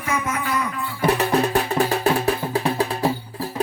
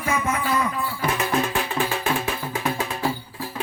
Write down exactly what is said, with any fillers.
पाता